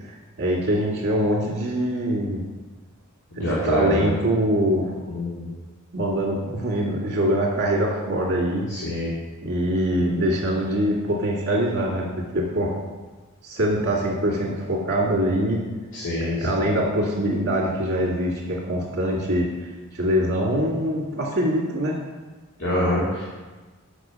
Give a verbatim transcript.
É aí que a gente vê um monte de, De de atleta. talento mandando, jogando a carreira fora aí Sim. e deixando de potencializar, né? Porque, pô, você não tá cem por cento focado ali, Sim, é, sim. além da possibilidade que já existe, que é constante de lesão, facilita, né? Aham.